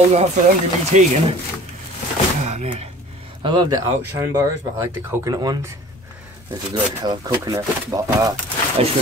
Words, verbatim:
enough for them to be taken. Oh man, I love the Outshine bars, but I like the coconut ones. Those are good. I love coconut uh, ice cream.